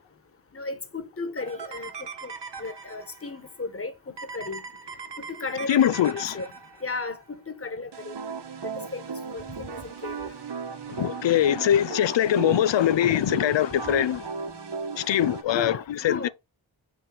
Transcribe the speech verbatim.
No, it's puttu curry. Uh, puttu, that, uh, steamed food, right? Puttu curry. Puttu kadala Steamed curry famous foods. here. Yeah, puttu kadala curry. That is famous for famous in Kerala. Okay, it's a, it's just like a momos or maybe it's a kind of different steam. Uh, No, you said no. that.